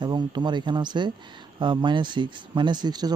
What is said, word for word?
এবং তোমার এখানে আছে মাইনাস সিক্স মাইনাস সিক্সটা